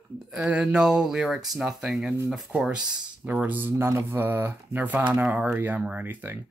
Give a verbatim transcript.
Uh, no lyrics, nothing. And of course, there was none of uh, Nirvana, R E M, or anything.